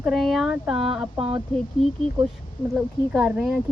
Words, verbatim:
ਕਰ ਰਹੇ ਆ ਤਾਂ ਆਪਾਂ ਉੱਥੇ ਕੀ ਕੀ ਕੁਛ ਮਤਲਬ ਕੀ ਕਰ ਰਹੇ ਆ